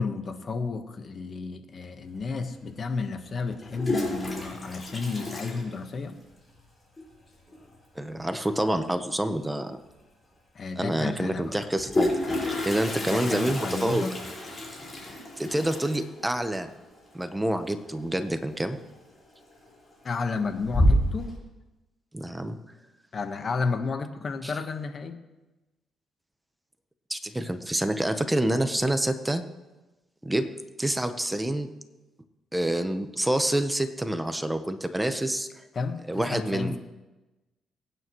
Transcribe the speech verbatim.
المتفوق اللي آه، الناس بتعمل نفسها بتحبه علشان يساعدهم دراسيا؟ آه، عارفه طبعا، حافظه صم ده. آه، ده انا كان كأنك فعلا بتحكي قصة حياتي. اذا انت كمان ده زميل فعلا متفوق. مشهور. ت- تقدر تقول لي اعلى مجموع جبته بجد كان كام؟ أعلى مجموع جبته، نعم. يعني أعلى مجموع جبته كان الدرجة النهائية. تفتكر كان في سنة ك- انا فاكر ان انا في سنة ستة جبت تسعة وتسعين آه، فاصل ستة من عشرة، وكنت بنافس كم؟ آه، واحد من تسعة وتسعين